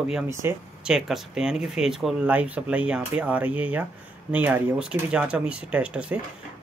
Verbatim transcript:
भी हम इसे चेक कर सकते हैं, यानी कि फेज को लाइव सप्लाई यहाँ पे आ रही है या नहीं आ रही है, उसकी भी जांच हम इस टेस्टर से